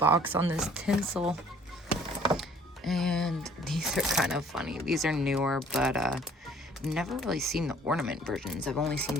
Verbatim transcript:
box on this tinsel. And these are kind of funny. These are newer, but uh, I've never really seen the ornament versions. I've only seen